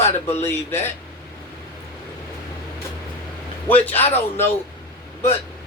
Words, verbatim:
Nobody believe that. Which I don't know, but